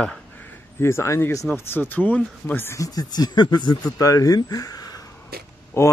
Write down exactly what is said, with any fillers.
Ja, hier ist einiges noch zu tun. Man sieht, die Tiere sind total hin.